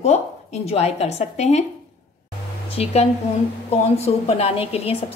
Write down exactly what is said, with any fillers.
को एंजॉय कर सकते हैं। चिकन कॉर्न सूप बनाने के लिए सबसे